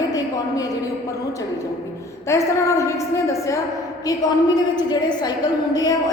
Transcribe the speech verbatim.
ਤੇ ਇਕੋਨਮੀ ਹੈ ਜਿਹੜੀ ਉੱਪਰ ਨੂੰ ਚਲੀ ਜਾਊਗੀ। ਤਾਂ ਇਸ ਤਰ੍ਹਾਂ ਨਾਲ ਹਿਗਸ ਨੇ ਦੱਸਿਆ ਕਿ ਇਕੋਨਮੀ ਦੇ ਵਿੱਚ ਜਿਹੜੇ ਸਾਈਕਲ ਹੁੰਦੇ ਆ